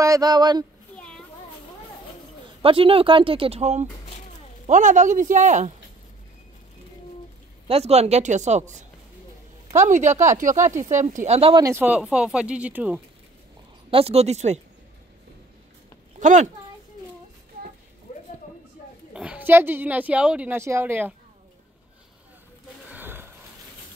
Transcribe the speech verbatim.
Try that one? Yeah. But you know you can't take it home. Let's go and get your socks. Come with your cart. Your cart is empty. And that one is for, for, for Gigi too. Let's go this way. Come on. Gigi na shauri na shauri ya.